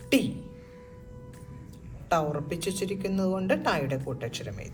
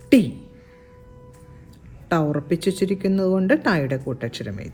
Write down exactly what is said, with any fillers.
T. ട ഉറപ്പിച്ച് വെച്ചിരിക്കുന്നത് കൊണ്ട് ടായുടെ കൂട്ടക്ഷരം എഴുതി.